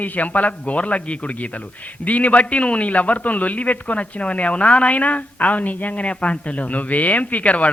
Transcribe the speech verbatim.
నీ చెంపలకు గోర్ల గీకుడు గీతలు. దీన్ని బట్టి నువ్వు నీ లవ్వర్తో లొల్లి పెట్టుకొని వచ్చినవని అవునా నాయనా? అవును నిజంగానే పంతులు, నువ్వేం ఫికర్